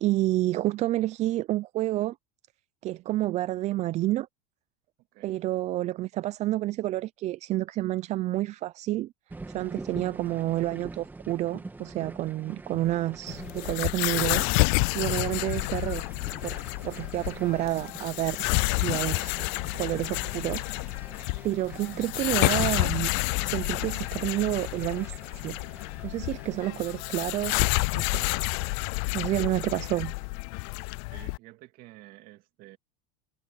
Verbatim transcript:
y justo me elegí un juego que es como verde marino, Ok. pero lo que me está pasando con ese color es que siento que se mancha muy fácil. Yo antes tenía como el baño todo oscuro, o sea, con, con unas de color negro, y bueno, obviamente debe ser por- porque estoy acostumbrada a ver y a ver colores oscuros, pero qué estrés que me da mm, sentir que se está poniendo el baño sucio. No sé si es que son los colores claros, no sé, no sé si alguna vez te pasó. Fíjate que este,